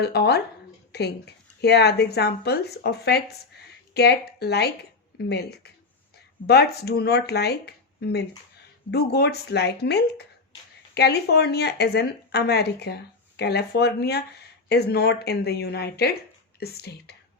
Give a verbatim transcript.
or think. Here are the examples of facts. Cat like milk. Birds do not like milk. Do goats like milk? California is in America. California is not in the United States.